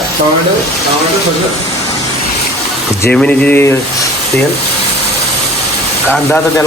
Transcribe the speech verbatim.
tomato tomato सगळं जेमिनीची तेल कांदा तर त्याला